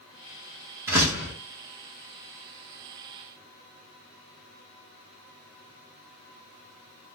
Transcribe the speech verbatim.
(no speech)